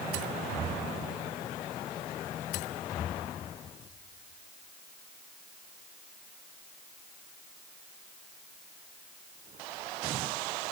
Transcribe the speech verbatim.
(no speech)